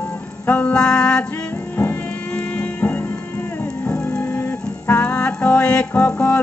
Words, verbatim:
空中たとえ心